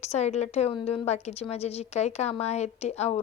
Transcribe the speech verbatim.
साईडला ठेवून देऊन बाकीची माझी जी काही कामं आहेत ती आवरून